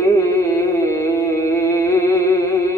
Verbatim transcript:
(no speech)